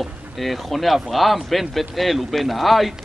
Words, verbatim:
חונה אברהם, בן בית אל ובן נהי